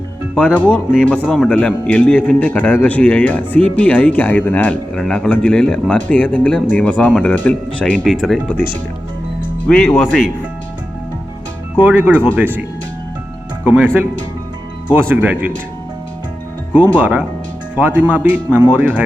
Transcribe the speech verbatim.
പരവൂർ നിയമസഭാ മണ്ഡലം L D എഫിന്റെ ഘടകകക്ഷിയായ സി പി ഐക്ക് ആയതിനാൽ എറണാകുളം ജില്ലയിലെ മറ്റേതെങ്കിലും നിയമസഭാ മണ്ഡലത്തിൽ ഷൈൻ ടീച്ചറെ പ്രതീക്ഷിക്കാം. വി വസീഫ്, കോഴിക്കോട് സ്വദേശി, കൊമേഴ്സിൽ post graduate. Koombara Fathima B memorial